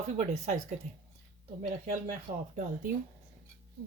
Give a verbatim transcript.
काफ़ी बड़े साइज़ के थे, तो मेरा ख्याल मैं हाफ़ डालती हूँ।